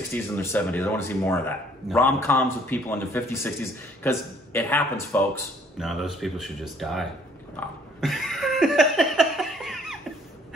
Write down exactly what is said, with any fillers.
sixties and their seventies. I want to see more of that. No. Rom-coms with people in their fifties, sixties, because it happens, folks. No, those people should just die. Oh.